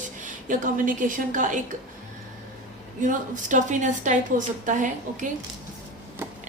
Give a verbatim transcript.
या कम्युनिकेशन का एक यू नो स्टफीनेस टाइप हो सकता है। ओके,